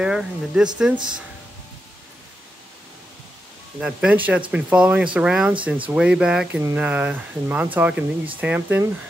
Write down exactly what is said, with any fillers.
there in the distance. And that bench that's been following us around since way back in, uh, in Montauk in the East Hampton.